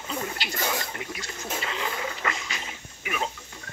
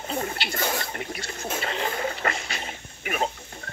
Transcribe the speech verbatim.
I'm going to change the color and make it useful.